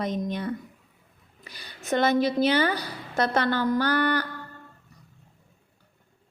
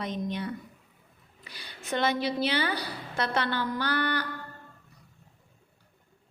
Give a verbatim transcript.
lainnya. Selanjutnya tata nama